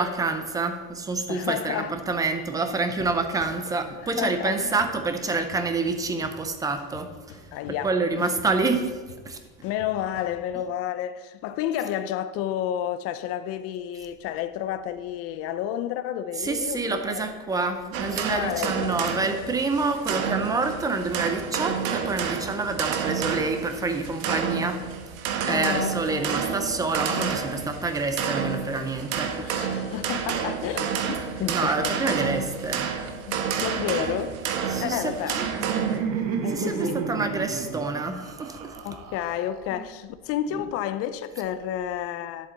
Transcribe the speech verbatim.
vacanza, sono stufa di stare in appartamento, vado a fare anche una vacanza. Poi ci ha ripensato perché c'era il cane dei vicini appostato, per quello è rimasta lì. Meno male, meno male. Ma quindi ha viaggiato, cioè ce l'avevi, cioè l'hai trovata lì a Londra dove Sì, vivi? sì, l'ho presa qua nel duemiladiciannove. Il primo, quello che è morto, nel duemiladiciotto, e poi nel duemiladiciannove abbiamo preso lei per fargli compagnia. E adesso lei è rimasta sola, ma quando è sempre stata agreste, non me ne frega niente. No, è proprio agreste. Davvero? Sì, Eh, sì, beh. è sempre stata un'agrestona. Ok, ok. Senti un po' invece per, eh,